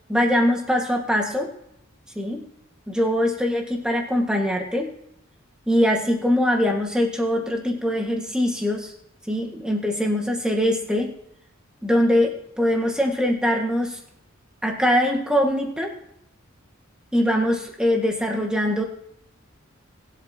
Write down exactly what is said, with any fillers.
Vayamos paso a paso, ¿sí? Yo estoy aquí para acompañarte y así como habíamos hecho otro tipo de ejercicios, ¿sí? Empecemos a hacer este, donde podemos enfrentarnos a cada incógnita y vamos eh, desarrollando